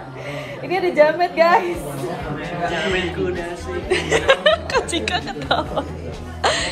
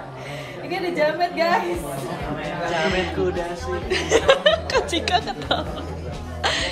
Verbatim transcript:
Ini ada jamet guys. Jamet kuda sih. Kak Cika ketawa.